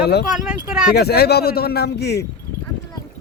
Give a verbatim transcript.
চলো ঠিক আছে। এই বাবু তোমার নাম কি?